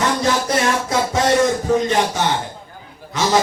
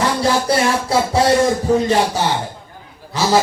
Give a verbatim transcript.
हम जाते हैं आपका पैर और फूल जाता है। हम